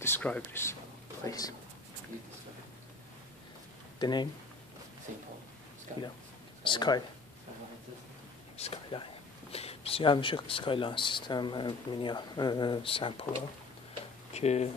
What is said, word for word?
Describe yourself, please. The name? Saint Paul. Sky. No. Sky. Skyline. بسیار میشه سکایلاین سیستم می‌بینی سن پائولو که